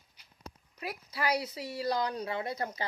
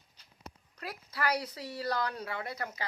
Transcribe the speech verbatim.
พริกไทยซีลอนเราได้ทำการ